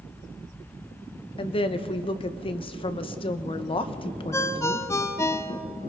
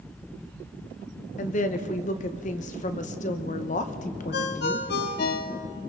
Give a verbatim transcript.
And then if we look at things from a still more lofty point of view,